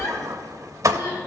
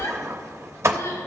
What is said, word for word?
(no speech)